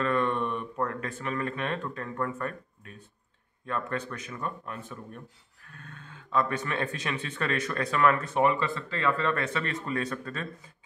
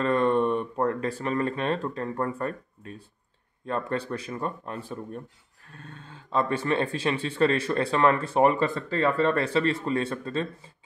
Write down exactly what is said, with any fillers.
अगर डेसिमल में लिखना है तो टेन पॉइंट फाइव डेज। ये आपका इस क्वेश्चन का आंसर हो गया। आप इसमें एफिशिएंसीज का रेशियो ऐसा मान के सॉल्व कर सकते हैं, या फिर आप ऐसा भी इसको ले सकते थे